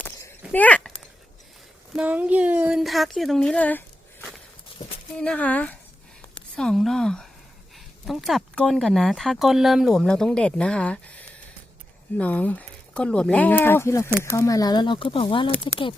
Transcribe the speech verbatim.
เนี่ยน้องยืนทักอยู่ตรงนี้เลยนี่นะคะสองดอกต้องจับก้นก่อนนะถ้าก้นเริ่มหลวมเราต้องเด็ดนะคะน้องก้นหลวมแล้วนะคะที่เราเคยเข้ามาแล้วแล้วเราก็บอกว่าเราจะเก็บ